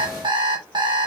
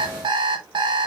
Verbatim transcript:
(no speech)